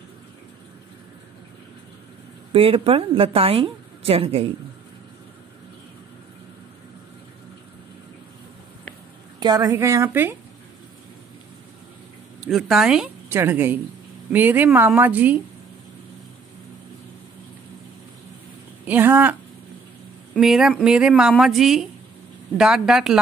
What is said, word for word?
पेड़ पर लताएं चढ़ गई। क्या रहेगा यहाँ पे? लताएं चढ़ गई। मेरे मामा जी, यहाँ मेरा मेरे मामा जी डांट डांट